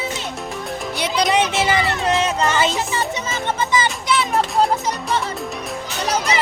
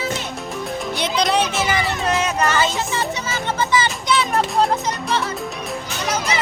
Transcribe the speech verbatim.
Ito na yung tinanong mo guys. Sa mga kapatid dyan, wag po na cellphone.